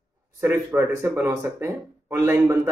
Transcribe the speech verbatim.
Service provider से बनवा सकते हैं। ऑनलाइन बनता